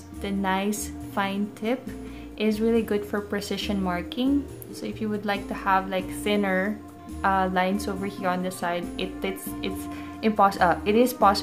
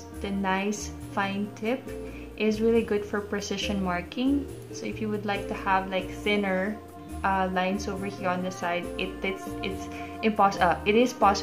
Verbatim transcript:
The nice fine tip is really good for precision marking. So if you would like to have like thinner uh, lines over here on the side, it it's it's impossible. Uh, it is possible.